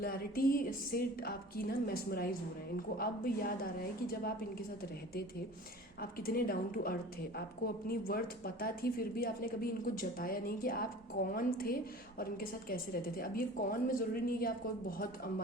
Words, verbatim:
Popularity से आपकी ना मेस्मराइज हो रहे हैं। इनको अब याद आ रहा है कि जब आप इनके साथ रहते थे आप कितने डाउन टू अर्थ थे, आपको अपनी वर्थ पता थी, फिर भी आपने कभी इनको जताया नहीं कि आप कौन थे और इनके साथ कैसे रहते थे। अब ये कौन में ज़रूरी नहीं कि आपको बहुत